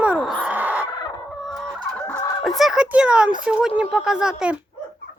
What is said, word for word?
Мороз. Оце хотіла вам сьогодні показати